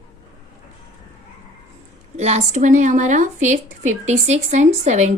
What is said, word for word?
Last one है हमारा fifth, fifty six and seventy.